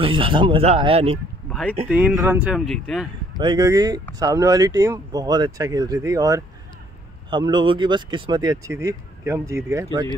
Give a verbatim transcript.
भाई ज़्यादा मज़ा आया नहीं भाई, तीन रन से हम जीते हैं भाई, क्योंकि सामने वाली टीम बहुत अच्छा खेल रही थी और हम लोगों की बस किस्मत ही अच्छी थी कि हम जीत गए। बट